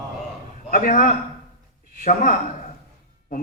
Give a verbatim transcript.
अब यहाँ क्षमा